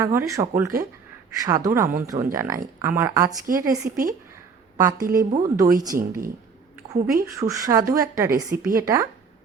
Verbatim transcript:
রান্নাঘরে সকলকে সাদর আমন্ত্রণ জানাই। আমার আজকের রেসিপি পাতিলেবু দই চিংড়ি, খুবই সুস্বাদু একটা রেসিপি এটা।